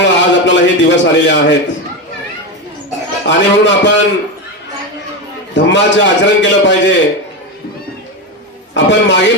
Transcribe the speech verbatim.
आज आपल्याला हे दिवस आलेले आहेत आणि म्हणून आपण धम्माचे आचरण केलं पाहिजे. आपण मागे